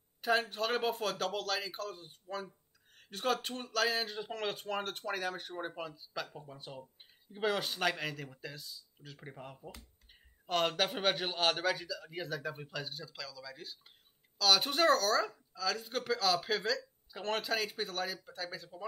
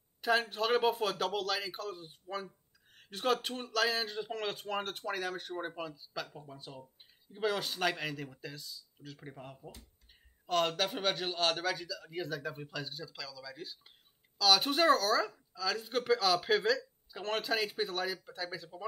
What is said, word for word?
Ten, talking about for a double lightning colors is one. You just got two lightning energies. This Pokemon that's one hundred twenty damage to your opponent's back Pokemon. So you can pretty much snipe anything with this, which is pretty powerful. Uh, definitely Reggie. Uh, the Reggie Diaz deck definitely plays because you have to play all the Reggies. Uh, two zero Aura. Uh, this is a good uh, pivot. It's got one hundred ten H P as a lightning type basic Pokemon.